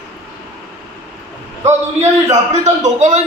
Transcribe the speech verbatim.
તો દુનિયાની ઝાપડી તને ધોકો લઈ